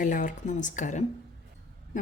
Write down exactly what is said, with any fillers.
എല്ലാവർക്കും നമസ്കാരം.